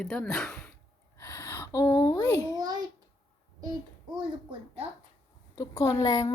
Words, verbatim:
Dan.โอ้ยทุกคนแรง